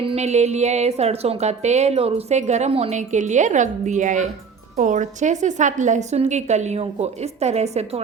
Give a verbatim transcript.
में ले लिया है सरसों का तेल और उसे गर्म होने के लिए रख दिया है। और छः से सात लहसुन की कलियों को इस तरह से थोड़ा